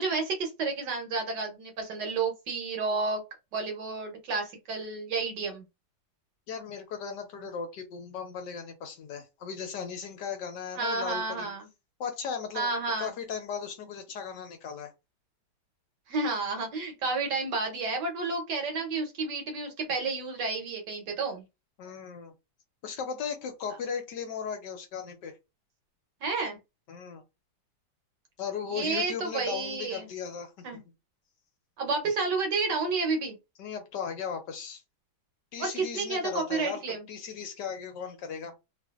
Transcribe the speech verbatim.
तो वैसे किस तरह के गाने ज्यादा गाने पसंद है? लोफी, रॉक, बॉलीवुड, क्लासिकल या ईडीएम? यार मेरे को तो है ना थोड़े रॉकी बूम बम वाले गाने पसंद है। अभी जैसे हनी सिंह का गाना है ना वो हाँ लाल हाँ परी, हाँ वो अच्छा है, हाँ मतलब हाँ काफी टाइम बाद उसने कुछ अच्छा गाना निकाला है। हाँ काफी टाइम बाद ही आया, बट वो लोग कह रहे हैं ना कि उसकी बीट भी उसके पहले यूज आई हुई है कहीं पे तो। हम्म। उसका पता है एक कॉपीराइट क्लेम और आ गया उस गाने पे। है। हम्म। और वो ये यूट्यूब तो ने डाउन भी कर भाई। दिया था। अब वापस चालू कर दिया कि डाउन ही है अभी भी? नहीं अब तो आ गया वापस। टी और किसने सीरीज ने किया था करा था यार, कॉपीराइट तो क्लेम? टी सीरीज के आगे कौन करेगा।